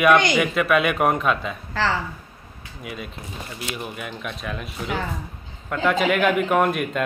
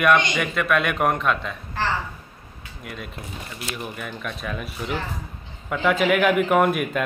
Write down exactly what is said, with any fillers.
आप देखते पहले कौन खाता है। हाँ। ये देखेंगे अभी हो गया इनका चैलेंज शुरू। हाँ। पता चलेगा अभी कौन जीता है।